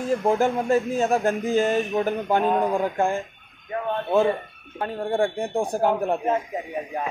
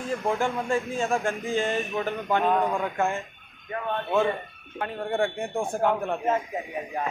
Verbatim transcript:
ये बोतल मतलब इतनी ज़्यादा गंदी है, इस बोतल में पानी उन्होंने भर रखा है और पानी भर कर रखते हैं तो उससे काम चलाते हैं।